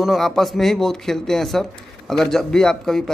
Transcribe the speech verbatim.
दोनों आपस में ही बहुत खेलते हैं सब। अगर जब भी आप कभी